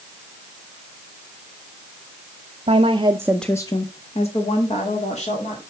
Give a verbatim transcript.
By my head, said Tristram, as the one battle thou shalt not